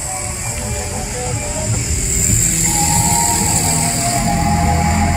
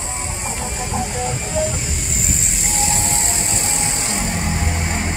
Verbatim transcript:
(no speech)